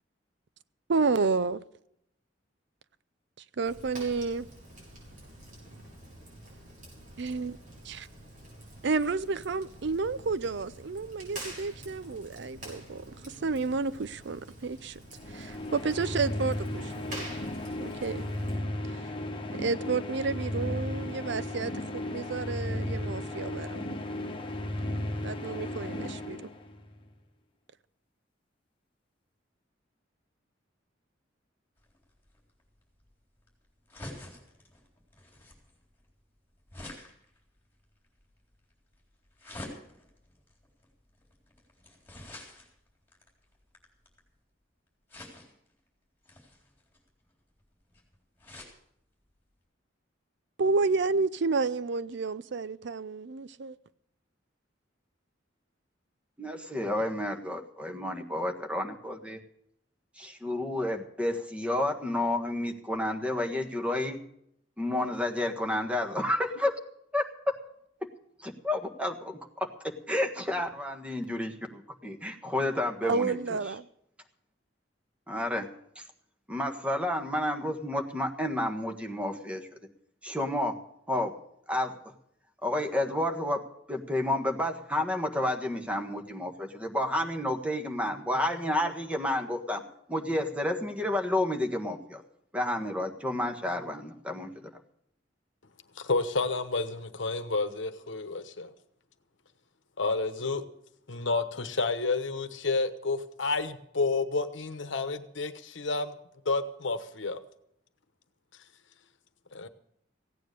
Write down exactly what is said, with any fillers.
خب چیکار کنیم؟ امروز میخوام ایمان کجاست؟ ایمان مگه تو دک نبود؟ ای بابا میخواستم ایمان رو پوش کنم هیچ شد. خب به جاش ادوارد رو پوش کنم. اوکی ادوارد میره بیرون یه وصیت خوب میذاره یه مافیا برام بعد ما میکنیمش بیرون. بابا یعنی چی من ایموجیام سری تموم میشه؟ مرسی آقای مرداد آقای مانی بابت ران بازی. شروع بسیار ناامید کننده و یه جورایی منزجر کننده از باید با کارت شهروندی اینجوری شروع کنی خودت هم بمونی قبول توش. دارم. آره مثلا من امروز مطمئنم موجی مافیا شده. شما ها از آقای ادوارد و پیمان به بعد همه متوجه میشن موجی مافیا شده با همین نکته ای که من با همین حرفی که من گفتم. موجی استرس میگیره و لو میده که مافیا به همین راحت چون من شهروندم تموم شده. رفت خوشحالم بازی میکنیم بازی خوبی باشه. آرزو ناتو شیادی بود که گفت ای بابا این همه دک چیدم داد مافیا.